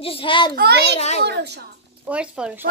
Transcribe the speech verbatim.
Just have or it's Photoshopped. Or it's Photoshopped.